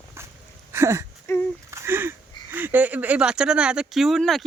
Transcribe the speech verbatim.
এই বাচ্চাটা না এত কিউট না।